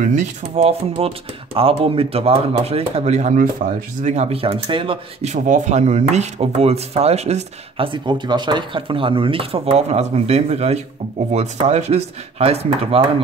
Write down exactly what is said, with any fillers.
nicht verworfen wird, aber mit der wahren Wahrscheinlichkeit, weil die H null falsch ist. Deswegen habe ich ja einen Fehler. Ich verworfe H null nicht, obwohl es falsch ist. Heißt, ich brauche die Wahrscheinlichkeit von H null nicht verworfen, also von dem Bereich, obwohl es falsch ist. Heißt, mit der wahren